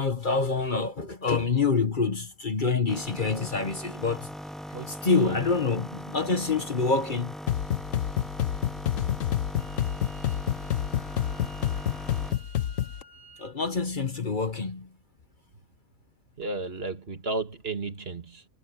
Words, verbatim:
I was, I was on uh, um, new recruits to join the security services, but but still, I don't know. Nothing seems to be working. But nothing seems to be working. Yeah, like without any change.